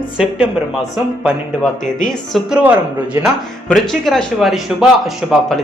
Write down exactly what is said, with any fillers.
September మాసం పన్నెండవ తేదీ శుక్రవారం రోజున వృశ్చిక రాశి వారి శుభ అశుభ ఫలితాలు